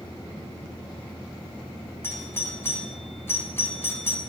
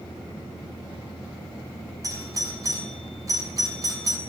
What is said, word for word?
(no speech)